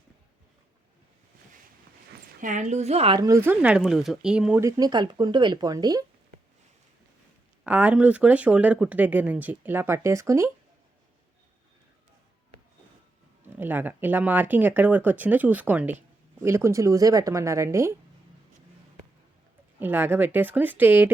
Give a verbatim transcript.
Hand loose, arm loose, నడుము loose ఈ మూడింటిని కలుపుకుంటూ వెళ్ళిపోండి. ఆర్మ్ లూజ్ కూడా షోల్డర్ కుట్టు దగ్గర నుంచి ఇలా పట్టేసుకుని ఇలాగా ఇలా మార్కింగ్ ఎక్కడి వరకు వచ్చిందో చూసుకోండి. వీళ్ళు కొంచెం లూజే పెట్టమన్నారండి. ఇలాగ పెట్టేసుకుని స్ట్రేట్